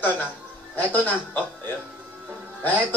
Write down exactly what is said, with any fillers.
Ito na. Ito na. Oh, ayan. Ito.